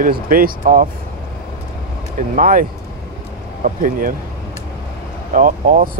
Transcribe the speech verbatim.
It is based off, in my opinion, also